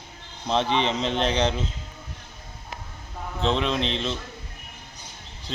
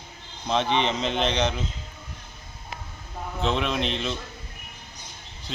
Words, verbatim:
మాజీ ఎమ్మెల్యే గారు గౌరవనీయులు